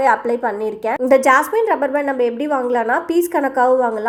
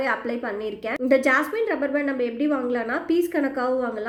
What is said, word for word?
Apply பண்ணியிருக்கேன். இந்த jasmine rubber band நம்ம எப்படி வாங்கலாம்னா பீஸ் கணக்காகவும் வாங்கலாம்,